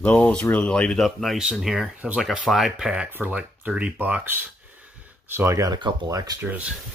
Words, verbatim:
Those really lighted up nice in here. That was like a five pack for like thirty bucks. So I got a couple extras.